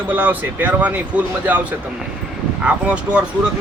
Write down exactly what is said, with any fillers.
આવશે, પહેરવાની ફૂલ મજા આવશે તમને. આપણો સ્ટોર સુરત